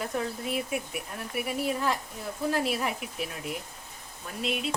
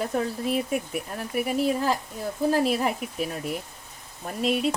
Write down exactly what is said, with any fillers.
ತೊಳೆದು ನೀರು ತೆಗೆದೆ. ಅನಂತರ ಈಗ ನೀರು ಹಾ ಪುನಃ ನೀರು ಹಾಕಿಟ್ಟೆ ನೋಡಿ. ಮೊನ್ನೆ ಇಡೀ